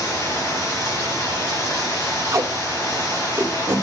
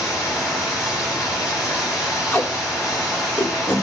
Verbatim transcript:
(no speech)